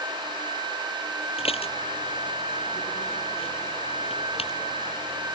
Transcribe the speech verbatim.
(no speech)